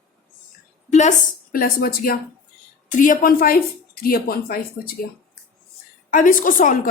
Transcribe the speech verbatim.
Plus plus बच गया, three upon five three upon five बच गया। अब इसको सॉल्व कर